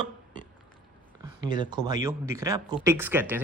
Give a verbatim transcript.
ये देखो भाइयों, दिख रहा है आपको, टिक्स कहते हैं